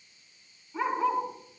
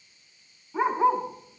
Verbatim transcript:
(no speech)